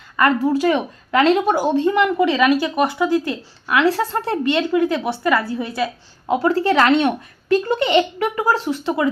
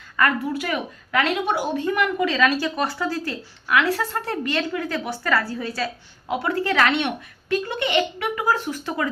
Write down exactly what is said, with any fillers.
আর দুর্জয়ও রানীর উপর অভিমান করে রানীকে কষ্ট দিতে আনিশার সাথে বিয়ের পিঁড়িতে বসতে রাজি হয়ে যায়। অপরদিকে রানীও পিকলুকে একটু একটু করে সুস্থ করে